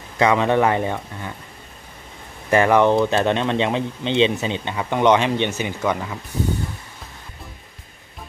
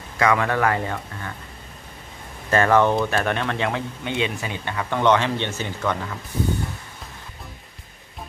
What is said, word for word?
กาวมันละลายแล้วนะฮะแต่เราแต่ตอนนี้มันยังไม่ไม่เย็นสนิทนะครับต้องรอให้มันเย็นสนิทก่อนนะครับ